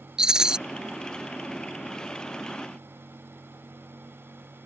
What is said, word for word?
(no speech)